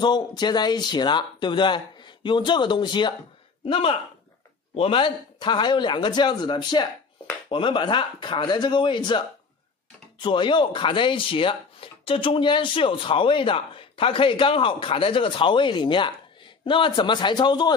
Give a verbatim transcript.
松接在一起了，对不对？用这个东西，那么我们它还有两个这样子的片，我们把它卡在这个位置，左右卡在一起，这中间是有槽位的，它可以刚好卡在这个槽位里面。那么怎么才操作呢？